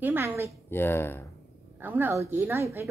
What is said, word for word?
kiếm ăn đi. Dạ. Ông nói ừ chị nói phải